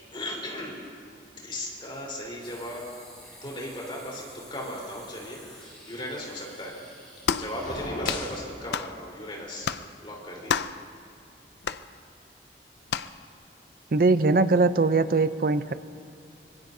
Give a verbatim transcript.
इसका सही जवाब तो नहीं पता, बस तुक्का मारता हूँ। चलिए यूरेनस हो सकता है, जवाब मुझे नहीं पता, बस तुक्का मारता हूँ। यूरेनस लॉक कर दिया। देखिए ना गलत हो गया तो एक पॉइंट कट।